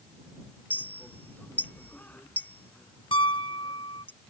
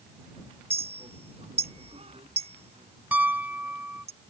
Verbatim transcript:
(no speech)